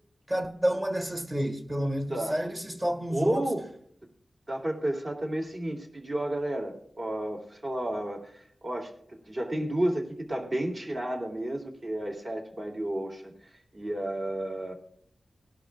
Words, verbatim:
Cada uma dessas três, pelo menos do Tá. ensaio, eles tocam os outros. Ou dá para pensar também o seguinte, se pedir, ó, galera, ó, você fala, ó, ó, já tem duas aqui que tá bem tirada mesmo, que é a Set by the Ocean e a